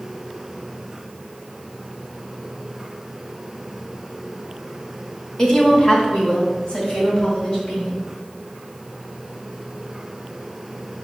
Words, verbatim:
If you won't have it, we will, said Feyre Pavlovich, beaming.